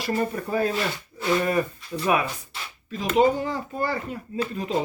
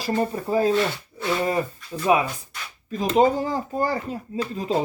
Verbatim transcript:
що ми приклеїли е, зараз. Підготовлена поверхня, не підготовлена.